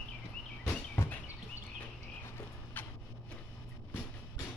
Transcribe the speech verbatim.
(no speech)